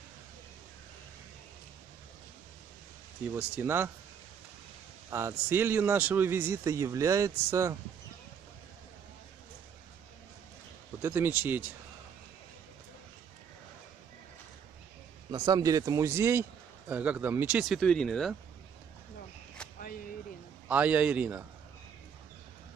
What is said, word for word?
Его стена. А целью нашего визита является вот эта мечеть. На самом деле это музей, как там, мечеть Святой Ирины, да? Да, Айя Ирина. Айя Ирина.